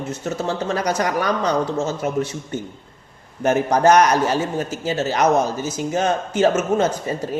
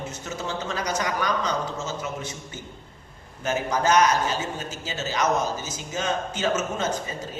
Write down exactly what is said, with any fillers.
Justru teman-teman akan sangat lama untuk melakukan troubleshooting daripada alih-alih mengetiknya dari awal. Jadi sehingga tidak berguna tip enter ini.